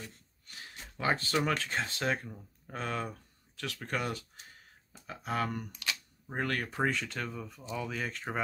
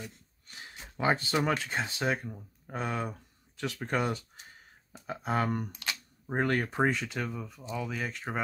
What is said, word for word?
I liked it so much, I got a second one. Uh, just because I'm really appreciative of all the extra value.